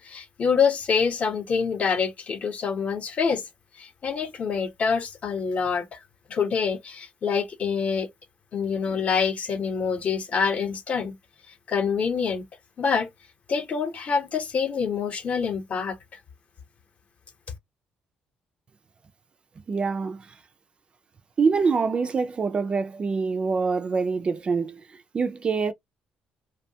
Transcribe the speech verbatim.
You do say something directly to someone's face, and it matters a lot. Today, like a, you know, likes and emojis are instant, convenient, but they don't have the same emotional impact. Yeah. Even hobbies like photography were very different. You'd care